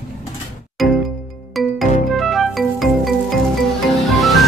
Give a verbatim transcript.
(no speech)